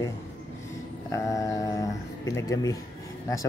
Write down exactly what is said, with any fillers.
uh, pinagami nasa